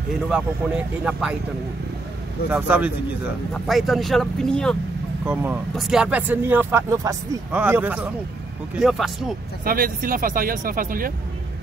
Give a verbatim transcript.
Et nous va connaître et n'a pas été nous. Ça ça veut dire qui ça? N'a pas été nous Jean Lapini. Comment? Parce qu'il y a personne ni en face ni en face nous. Ni en face nous. Ça veut dire si l'en face Ariel, c'est en face nous lieu?